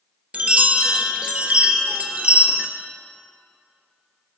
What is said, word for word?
(no speech)